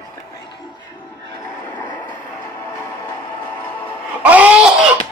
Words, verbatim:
Oh!